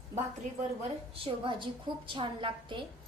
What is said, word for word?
भाकरी बरोबर शेवभाजी खूप छान लागते।